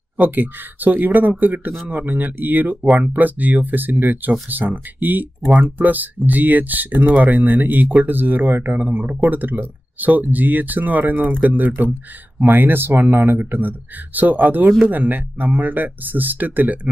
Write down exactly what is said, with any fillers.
Okay, so ഇവിടെ നമുക്ക് കിട്ടുന്നതെന്ന് പറഞ്ഞു കഴിഞ്ഞാൽ ഈ ഒരു one plus G of S into H of S ആണ്. ഈ വൺ പ്ലസ് ജി എച്ച് എന്ന് പറയുന്നതിന് ഈക്വൽ ടു സീറോ ആയിട്ടാണ് നമ്മളിവിടെ കൊടുത്തിട്ടുള്ളത്. സോ ജി എച്ച് എന്ന് പറയുന്നത് നമുക്ക് എന്ത് കിട്ടും? മൈനസ് വൺ ആണ് കിട്ടുന്നത്. സോ അതുകൊണ്ട് തന്നെ നമ്മളുടെ സിസ്റ്റത്തിൽ